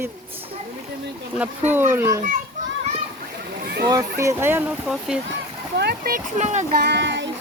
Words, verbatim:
na pool. Four feet. Ayan o, four feet. Four feet mga guys.